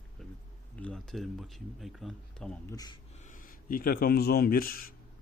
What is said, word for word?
Düzeltelim bakayım, ekran tamamdır. İlk rakamımız on bir.